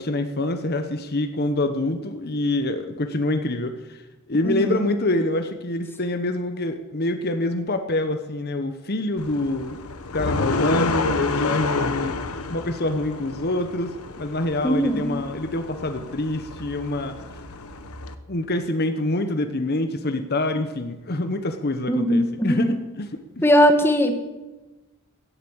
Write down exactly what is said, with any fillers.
na infância, reassisti quando adulto e continua incrível. E me lembra muito ele, eu acho que eles têm a mesmo, meio que o mesmo papel, assim, né? O filho do cara malvado, uma pessoa ruim com os outros, mas na real ele tem, uma, ele tem um passado triste, uma, um crescimento muito deprimente, solitário, enfim, muitas coisas acontecem. Pior que